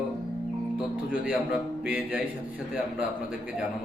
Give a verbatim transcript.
তথ্য যদি আমরা পেয়ে যাই সাথে সাথে আমরা আপনাদেরকে জানানো